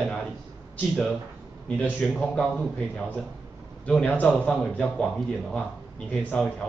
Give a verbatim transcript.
在哪里？记得你的悬空高度可以调整。如果你要照的范围比较广一点的话，你可以稍微调。